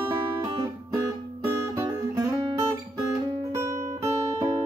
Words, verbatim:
(no speech)